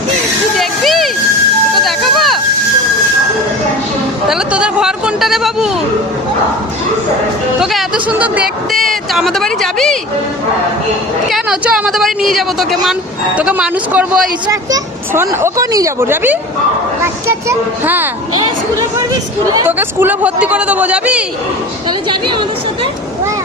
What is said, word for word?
তুই দেখবি? তো দেখাবো তাহলে। তোদের ঘর কোনটা রে বাবু? তোকে এত সুন্দর দেখতে, আমাদের বাড়ি যাবি কেন? চ আমাদের বাড়ি নিয়ে যাবো তোকে, মান তোকে মানুষ করবো। শোন, ওকেও নিয়ে যাবো, যাবি? হ্যাঁ, তোকে স্কুলে ভর্তি করে দেবো, যাবি? তাহলে যাবি আমাদের সাথে?